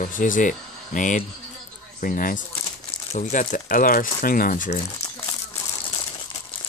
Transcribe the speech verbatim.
Here's it made. Pretty nice. So we got the L R string launcher.